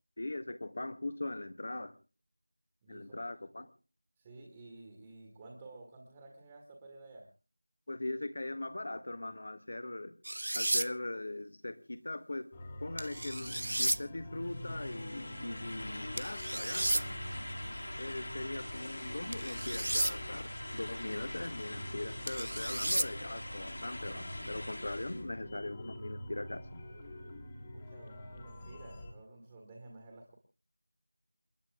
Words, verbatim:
Sí, ese Copán justo en la entrada, en la Híjole. entrada a Copán. Sí, ¿y, y cuánto, cuánto será que se gasta para ir allá? Pues fíjese que ahí es más barato, hermano, al ser, al ser eh, cerquita, pues póngale que lo- si usted disfruta y, y- y gasta, gasta, eh, sería como unos dos mil lempiras que va a gastar, dos mil a tres mil lempiras, pero estoy hablando de gasto bastante, ¿va? De lo contrario, no es necesario unos mil lempiras gasto. Pucha, dos mil empiras. Solo, solo déjeme hacer las cuentas.